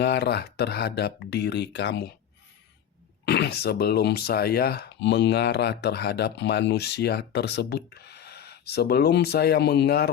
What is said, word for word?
mengarah terhadap diri kamu. Sebelum saya mengarah terhadap manusia tersebut, sebelum saya mengarah